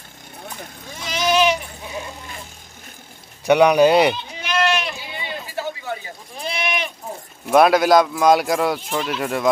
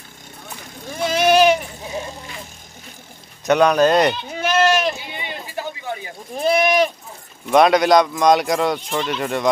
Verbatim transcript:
चला ले वांड विलाप माल करो छोटे छोटे